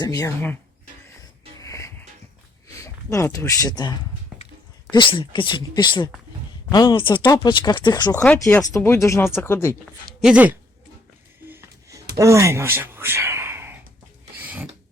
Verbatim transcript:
його. Да, дужче, да. Пішли, Кицюнь, пішли. А, це в тапочках тих, що в хаті, я з тобою должна це ходити. Іди. Давай, може, може.